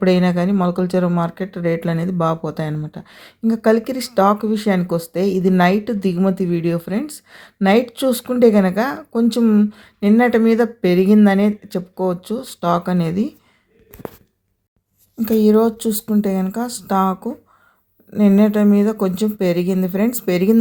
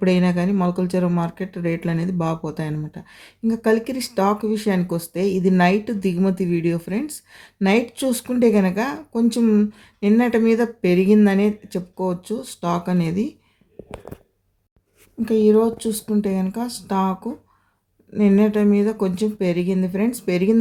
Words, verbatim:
ఇప్పుడైనా కానీ మొలకల చెరువు మార్కెట్ రేట్లు అనేది బాగా పోతాయి అన్నమాట. ఇంకా కలికిరి స్టాక్ విషయానికి వస్తే ఇది నైట్ దిగుమతి వీడియో ఫ్రెండ్స్. నైట్ చూసుకుంటే కనుక కొంచెం నిన్నటి మీద పెరిగిందనే చెప్పుకోవచ్చు స్టాక్ అనేది. ఇంకా ఈరోజు చూసుకుంటే కనుక స్టాకు నిన్నటి మీద కొంచెం పెరిగింది ఫ్రెండ్స్. పెరిగింది